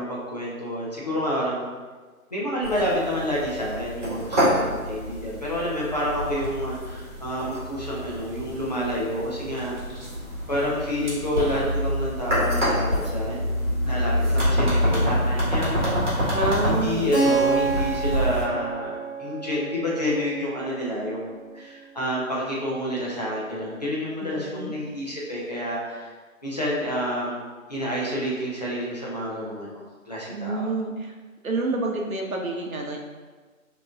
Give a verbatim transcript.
Mapagkwentuhan. Siguro nga, may mga malapit naman lagi sa'tin yung sa kaibigan. Pero alam mo yun, parang ako yung, ah, huwag ko siyang ano, yung lumalayo kasi nga parang feeling ko lahat naman ng tao na lalapit sa'kin, lalapit lang kasi may kailangan. Kaya, ah, hindi ano, hindi sila yung gen 'di ba genuine yung ano nila, yung, ah, pakikitungo nila sa'kin gano'n. Gano'n yung madalas kong naiisip, eh, kaya minsan, um, ina-isolate ko yung sarili ko sa mga gano'ng ano, klaseng tao. Hmm, ano nabanggit mo yung pagiging ano